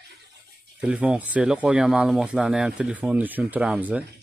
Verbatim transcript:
Telefon qilsanglar qolgan ma'lumotlarni ham telefonni tushuntiramiz.